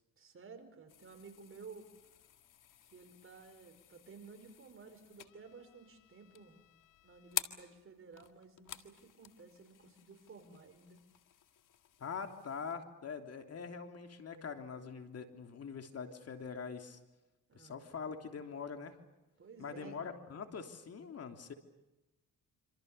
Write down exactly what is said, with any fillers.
Sério, cara, tem um amigo meu que ele tá, é, tá terminando de formar, ele estuda até há bastante tempo na Universidade Federal, mas não sei o que acontece, ele não conseguiu formar ainda. Ah, tá. É, é realmente, né, cara, nas universidades federais, o pessoal fala que demora, né? Pois Mas é. demora tanto assim, mano. Você